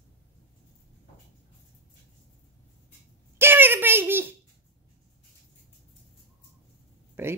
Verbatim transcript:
Give me the baby. Baby.